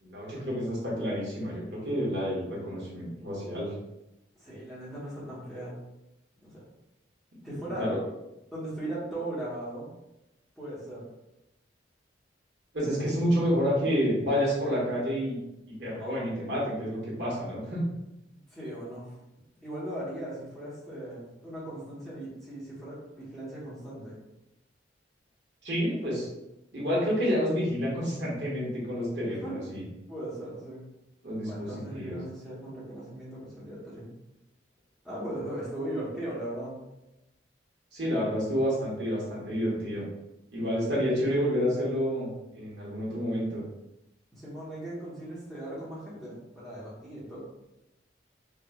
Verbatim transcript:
No, yo creo que esa está clarísima. Yo creo que la del reconocimiento facial. Sí, la neta no está tan fea. O sea, si fuera Claro, donde estuviera todo grabado, puede ser. pues es que es mucho mejor a que vayas por la calle y, y te roben y te maten, que es lo que pasa, ¿no? Sí, bueno. Igual lo haría si fuera este, una constancia, vi- si, si fuera vigilancia constante. Sí, pues igual creo que ya nos vigilan constantemente con los teléfonos y Puede ser, sí. los Bueno, entonces inteligencia dispositivos. artificial con reconocimiento facial aleatorio. Ah, pues eh, estuvo divertido, la verdad. Sí, la verdad estuvo bastante, bastante divertido. Igual estaría chévere volver a hacerlo en algún otro momento. Simón, hay que conseguir este, hablar con más gente para debatir y todo.